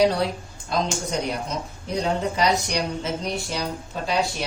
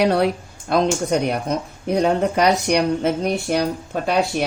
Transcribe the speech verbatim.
நோய் அவங்களுக்கு சரியாகும். இதில் வந்து கால்சியம், மெக்னீசியம், பொட்டாசியம்